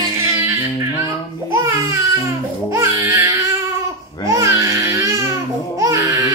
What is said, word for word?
Venha,